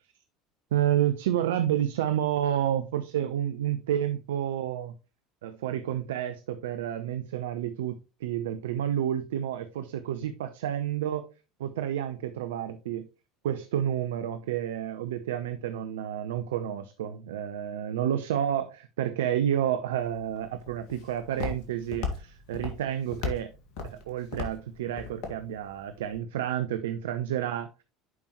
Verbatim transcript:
Eh, ci vorrebbe, diciamo, forse un, un tempo eh, fuori contesto per menzionarli tutti dal primo all'ultimo e forse così facendo potrei anche trovarti questo numero che obiettivamente non, non conosco. Eh, non lo so perché io, eh, apro una piccola parentesi, ritengo che eh, oltre a tutti i record che abbia, che ha infranto e che infrangerà,